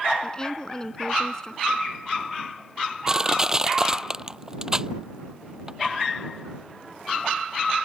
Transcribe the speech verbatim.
an ankle and imposing structure.